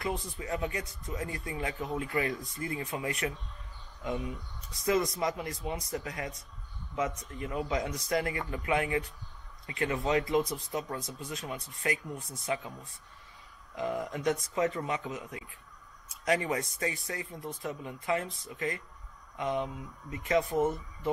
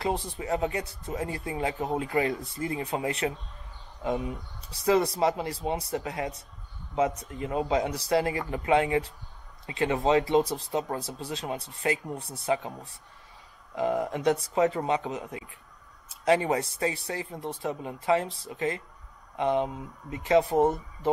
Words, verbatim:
closest we ever get to anything like a Holy Grail is leading information. Um, still, the smart money is one step ahead, but you know, by understanding it and applying it, you can avoid loads of stop runs and position runs and fake moves and sucker moves, uh, and that's quite remarkable, I think. Anyways, stay safe in those turbulent times. Okay, um, be careful. Don't